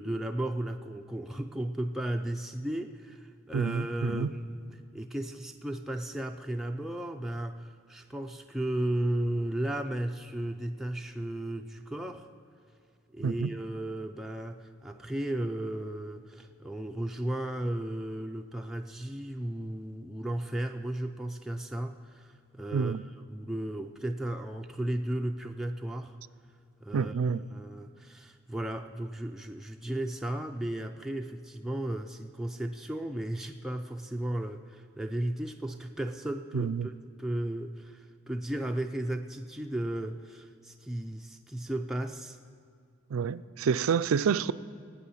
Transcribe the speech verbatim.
de la mort là qu'on qu'on, qu'on peut pas décider. Euh, et qu'est-ce qui peut se passer après la mort? Ben, je pense que l'âme, elle se détache euh, du corps. Et euh, ben, après, euh, on rejoint euh, le paradis ou, ou l'enfer. Moi, je pense qu'il y a ça. Euh, ou le- ou peut-être un- entre les deux, le purgatoire. Euh, euh, voilà, donc je, je- je dirais ça. Mais après, effectivement, euh, c'est une conception, mais j'ai pas forcément la, la vérité. Je pense que personne peut, peut, peut, peut dire avec exactitude euh, ce qui, ce qui se passe. Ouais. C'est ça, c'est ça, je trouve.